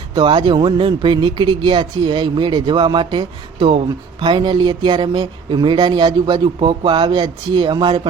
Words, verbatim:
તો આજે હું ભાઈ નીકળી ગયા છીએ એ મેળે જવા માટે. તો ફાઇનલી અત્યારે અમે મેળાની આજુબાજુ પહોંચવા આવ્યા છીએ. અમારે પણ